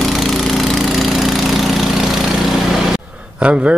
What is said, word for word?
I'm very